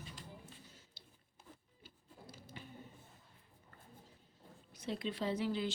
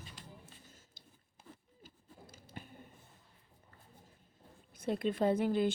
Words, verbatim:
sacrificing ratio